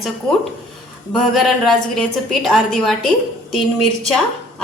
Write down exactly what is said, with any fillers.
कूट, भगर आणि राजगिऱ्याचं पीठ अर्धी वाटी, तीन मिरच्या,